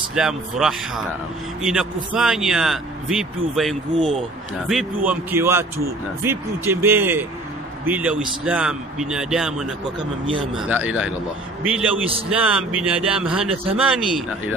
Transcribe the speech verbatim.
Islam furaha. Inakufanya vipi uvae nguo, vipi uamkie watu, vipi utembee. Bila Uislamu binadamu anakuwa kama mnyama. La ilaha illa Allah. Bila Uislamu binadamu hana thamani.